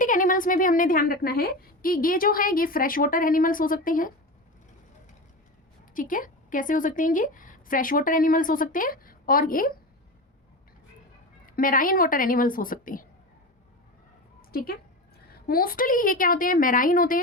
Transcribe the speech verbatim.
Aquatic animals में भी हमने ध्यान रखना है कि ये जो है ये फ्रेश वाटर एनिमल्स हो सकते हैं, ठीक है, कैसे हो सकते हैं, ये फ्रेश वाटर एनिमल्स हो सकते हैं और ये मैराइन वाटर एनिमल्स हो सकते हैं, ठीक है। मोस्टली ये क्या होते हैं, मैराइन होते हैं।